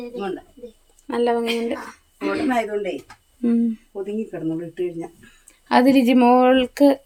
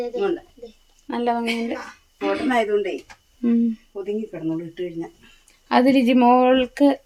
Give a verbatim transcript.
നല്ല ഭംഗിയുണ്ട്. കോട്ടനായതുകൊണ്ടേ ഒതുങ്ങി കിടന്നോളൂ ഇട്ട് കഴിഞ്ഞാൽ. അത് രുചി മോൾക്ക്